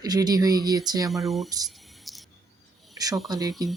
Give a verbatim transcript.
ready হয়ে গিয়েছে আমার ওটস সকালে কিন্তু